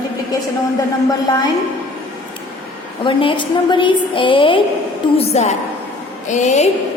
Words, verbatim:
multiplication on the number line. Our next number is eight two zar. eight